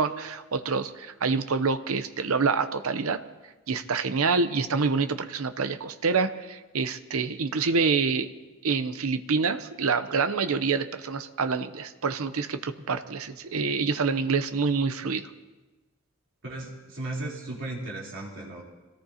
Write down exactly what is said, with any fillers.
otros hay un pueblo que este, lo habla a totalidad y está genial y está muy bonito porque es una playa costera. Este, inclusive en Filipinas la gran mayoría de personas hablan inglés, por eso no tienes que preocuparte, les- eh, ellos hablan inglés muy muy fluido. Pues se me hace súper interesante, ¿no?